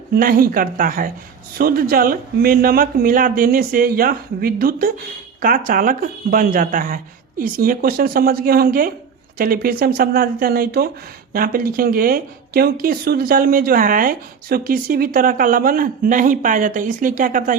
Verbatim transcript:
नहीं करता है। शुद्ध जल में नमक मिला देने से यह विद्युत का चालक बन जाता है। इस ये क्वेश्चन समझ गए होंगे। चलिए फिर से हम समझा देते हैं, नहीं तो यहाँ पे लिखेंगे क्योंकि शुद्ध जल में जो है सो किसी भी तरह का लवण नहीं पाया जाता, इसलिए क्या करता है